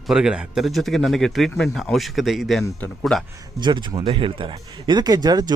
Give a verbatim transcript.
ಹೊರಗಡೆ ಹಾಕ್ತಾರೆ. ಜೊತೆಗೆ ನನಗೆ ಟ್ರೀಟ್ಮೆಂಟ್ನ ಅವಶ್ಯಕತೆ ಇದೆ ಅಂತಲೂ ಕೂಡ ಜಡ್ಜ್ ಮುಂದೆ ಹೇಳ್ತಾರೆ. ಇದಕ್ಕೆ ಜಡ್ಜ್